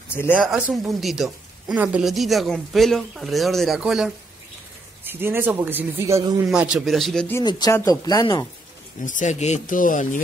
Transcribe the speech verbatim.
Se le hace un puntito, una pelotita con pelo alrededor de la cola. Si tiene eso porque significa que es un macho, pero si lo tiene chato, plano, o sea que es todo al nivel